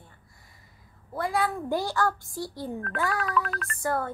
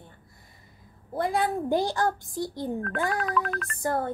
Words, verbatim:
Walang day off si Inday. So,